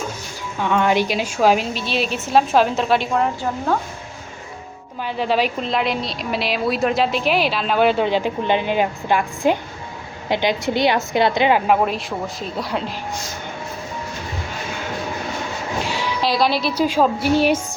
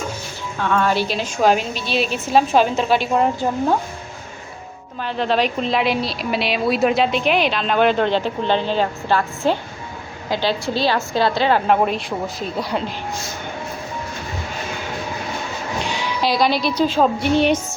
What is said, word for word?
আর এখানে সয়াবিন ভিজিয়ে রেখেছিলাম সয়াবিন তরকারি করার জন্য। তোমার দাদাভাই কুল্লারে নিয়ে মানে ওই দরজা থেকে রান্নাঘরের দরজাতে কুল্লারে নিয়ে রাখছে। এটা অ্যাকচুয়ালি আজকে রাত্রে রান্না করেই শুভ, সেই কারণে। এখানে কিছু সবজি নিয়ে এসেছি।